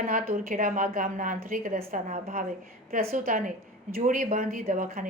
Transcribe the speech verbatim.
ના તુરખેડામાં ગામના આંતરિક રસ્તાના અભાવે પ્રસૂતાને જોડી બાંધી દવાખાને